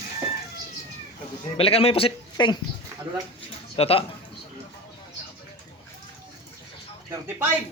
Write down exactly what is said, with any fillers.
Balikan mo yung pusit, Peng. Ano lang? Toto. thirty-five.